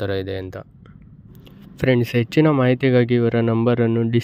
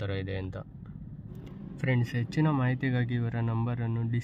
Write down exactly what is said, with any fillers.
ಥರ ಇದೆ ಅಂತ. ಫ್ರೆಂಡ್ಸ್, ಹೆಚ್ಚಿನ ಮಾಹಿತಿಗಾಗಿ ಇವರ ನಂಬರನ್ನು ಡಿಸ್